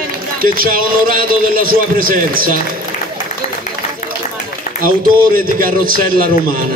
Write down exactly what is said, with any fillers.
che ci ha onorato della sua presenza, autore di Carrozzella Romana.